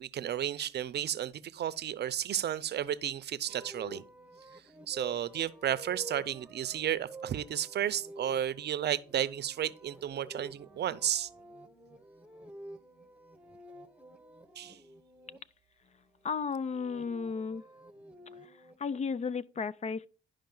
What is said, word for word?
We can arrange them based on difficulty or season so everything fits naturally. So, do you prefer starting with easier ac- activities first, or do you like diving straight into more challenging ones? Um, I usually prefer